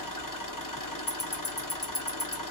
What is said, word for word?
(no speech)